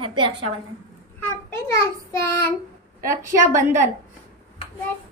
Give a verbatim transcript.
Happy Rakshabandhan. Happy Rakshabandhan. Rakshabandhan.